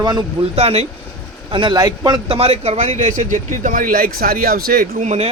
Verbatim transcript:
કરવાનું ભૂલતા નહીં અને લાઇક પણ તમારે કરવાની રહેશે. જેટલી તમારી લાઇક સારી આવશે એટલું મને